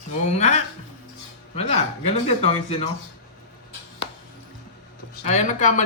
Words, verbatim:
Oo nga. Wala. Ganun din to, no? Ay, nagkamali.